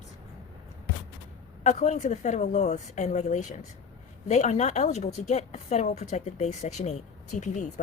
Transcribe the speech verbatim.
According to the federal laws and regulations, they are not eligible to get Federal Protected Base Section eight T P Vs.